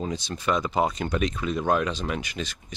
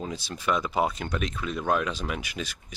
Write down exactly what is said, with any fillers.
wanted some further parking, but equally the road, as I mentioned, is, is